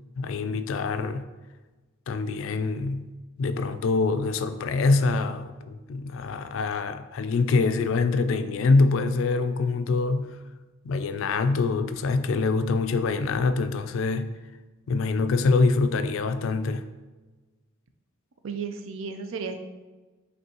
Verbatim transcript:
a invitar también de pronto de sorpresa a, a alguien que sirva de entretenimiento, puede ser un conjunto vallenato, tú sabes que a él le gusta mucho el vallenato, entonces me imagino que se lo disfrutaría bastante. Oye, sí, eso sería